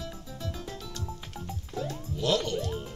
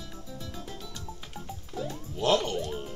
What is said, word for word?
Whoa!